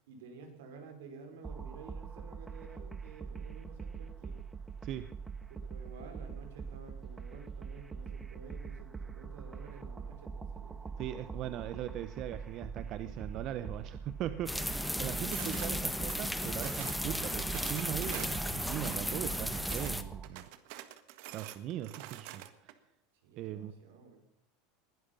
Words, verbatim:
y tenía hasta ganas de quedarme a dormir ahí en el Cerro Catedral que tenemos en Chile. Sí. Pero igual la noche estaba como ahora también como ciento veinte, ciento cincuenta dólares en la noche. Entonces, Sí, es, bueno, es lo que te decía, que Argentina está carísima en dólares, bueno. Pero así que escuchar esas cosas, pero ahora están puta, porque si no hay Argentina tampoco está en Estados Unidos, qué sé yo. sí, es Eh, demasiado, güey.